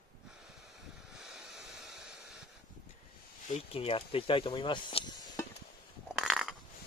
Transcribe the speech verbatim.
で一気にやっていきたいと思います。